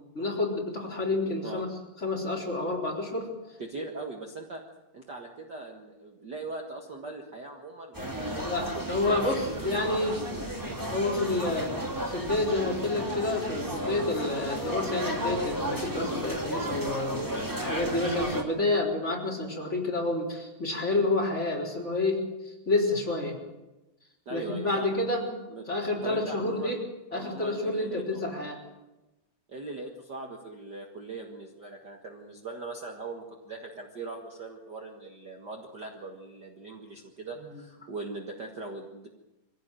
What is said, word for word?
بناخد بتاخد حوالي يمكن آه. خمس خمس اشهر او اربع اشهر. كتير قوي. بس انت انت على كده لاقي وقت اصلا بقى للحياه عموما؟ لا هو بص يعني هو في في بدايه زي ما قلت لك كده في بدايه الدراسه يعني بدايه الحاجات دي مثلا في البدايه بيبقى معاك مثلا شهرين كده، هو مش حياه اللي هو حياه، بس اللي هو ايه لسه شويه. لكن بعد كده في اخر ثلاث شهور دي اخر ثلاث شهور دي انت بتنسى الحياه. ايه اللي لقيته صعب في الكليه بالنسبه لك؟ انا كان بالنسبه لنا مثلا اول ما كنت داخل كان في رهبه شويه من حوار ان المواد كلها تبقى بالانجلش وكده، وان الدكاتره